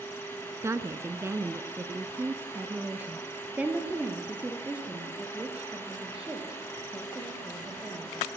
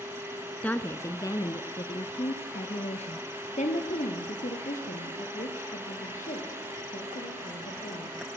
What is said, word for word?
Dante is examining it with intense admiration, then looking around to see the instruments with which the painter shaped, sculpted, or decorated.